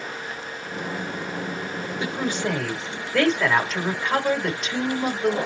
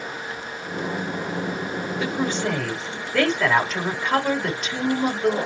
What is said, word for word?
The Crusades, they set out to recover the tomb of the